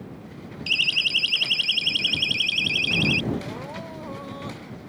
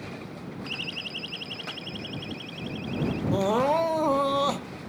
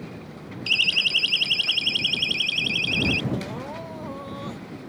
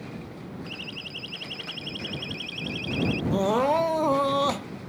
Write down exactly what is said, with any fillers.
(no speech)